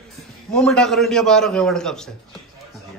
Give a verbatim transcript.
मुंह मीठा करो इंडिया बाहर हो गया वर्ल्ड कप से।